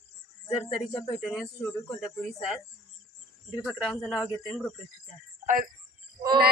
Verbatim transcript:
जरतरीच्या पैठणी शोभे कोल्हापुरी साज दीपक रावांचं नाव घेते आणि ब्रोकरेज